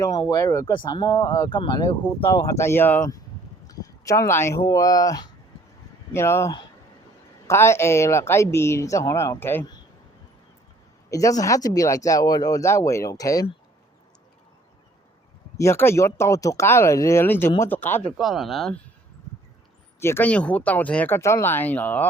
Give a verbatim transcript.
trong quê rồi có sắm các bạn lên khu tàu hoặc tại giờ trong lại khu you know cái A là cái B thì sẽ hỏi là okay. It doesn't have to be like that or or that way, okay. Giờ cái gió tàu thuộc cá rồi lên từ muốn thuộc cá được con là nó chỉ có như khu tàu thì có chó lại nữa.